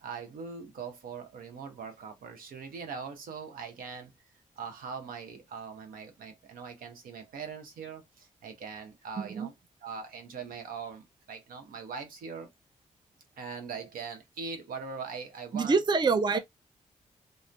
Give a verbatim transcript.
I will go for a remote work opportunity, and I also I can uh, have my uh, my, my my you know I can see my parents here. I can uh, you Mhm. know uh, enjoy my own, like you know my wife's here, and I can eat whatever I I Did you want. say your wife?